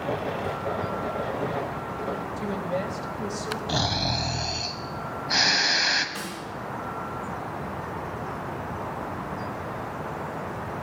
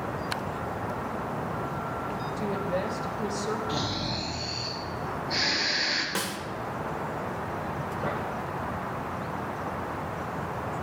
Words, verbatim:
To invest, please circle.